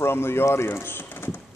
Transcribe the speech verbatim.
from the audience.